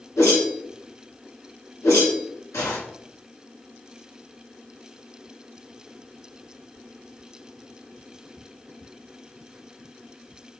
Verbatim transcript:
(no speech)